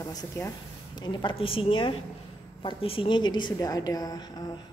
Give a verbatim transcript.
masuk ya. Ini partisinya, partisinya jadi sudah ada uh,